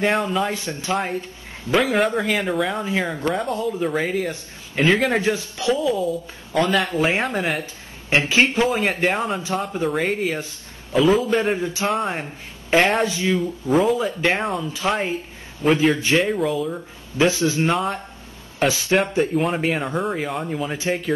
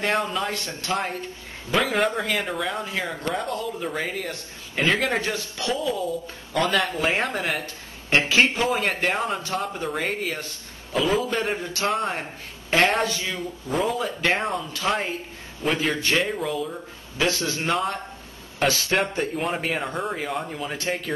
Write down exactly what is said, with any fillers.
down nice and tight. Bring your other hand around here and grab a hold of the radius, and you're going to just pull on that laminate and keep pulling it down on top of the radius a little bit at a time as you roll it down tight with your J roller. This is not a step that you want to be in a hurry on. You want to take your